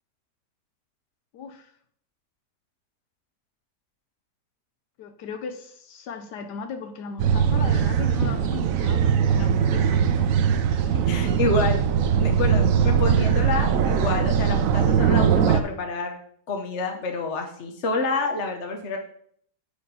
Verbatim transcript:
Uf, yo creo que es salsa de tomate porque la mostaza la verdad que no la uso en la hamburguesa. Igual, me- bueno, respondiéndola, igual, o sea, la mostaza solo la uso para preparar comida, pero así sola, la verdad prefiero